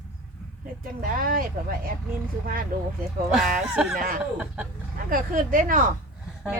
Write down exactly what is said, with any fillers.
เฮ็ดจังได้เพราะว่าแอดมินสุมาดูเสียเพราะว่าสินะมันก็ขึ้นได้เนาะแม่